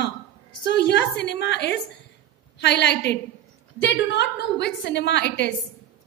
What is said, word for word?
So here cinema is highlighted. They do not know which cinema it is.